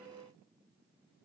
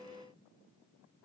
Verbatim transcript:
(no speech)